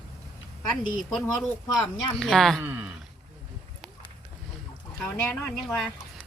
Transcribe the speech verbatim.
ฟันดีคนหัวลูกพร้อมย่ำเห็นเขาแน่นอนยังว่า